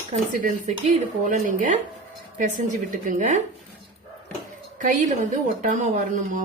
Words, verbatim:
கன்சிஸ்டன்சிக்கு இது போல நீங்க பிசைஞ்சு விட்டுக்குங்க. கையில வந்து ஒட்டாம வரணும்.